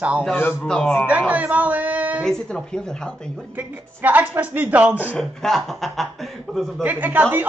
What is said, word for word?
Dans, dans. Ik denk dat je wel... Uh... Wij zitten op heel veel geld, hè, joh. Kijk, ik ga expres niet dansen. Kijk, ik ga die